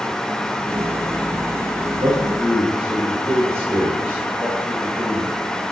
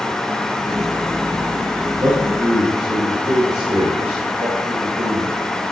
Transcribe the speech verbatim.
Most of these include field stores, factory improvements,